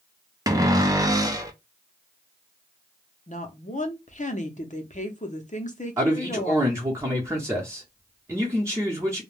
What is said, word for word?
Not one penny did they pay for the things they Out of carried each off. orange will come a princess, and you can choose which